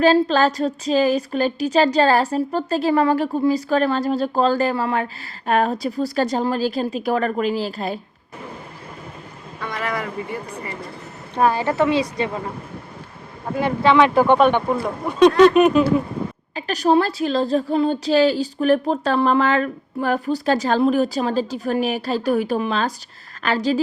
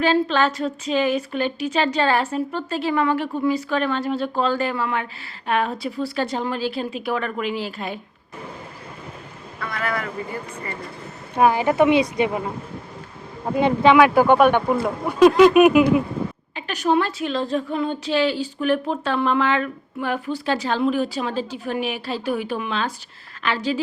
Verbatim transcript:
Student plus হচ্ছে স্কুলের teacher যারা আছেন প্রত্যেকেই মামাকে খুব মিস করে, মাঝে মাঝে কল দেয়, মামার হচ্ছে ফুচকা ঝালমুড়ি এখান থেকে অর্ডার করে নিয়ে খায়। আমার আবার ভিডিও তো চাই না। হ্যাঁ, এটা তো মিস যাব না, আপনার জামাই তো কপালটা পুড়লো। একটা সময় ছিল যখন হচ্ছে স্কুলে পড়তাম, মামার ফুচকা ঝালমুড়ি হচ্ছে আমাদের টিফিনে খাইতে হইতো মাস্ট। আর যেদিন